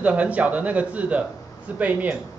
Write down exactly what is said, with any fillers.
的横角的那个字的是背面，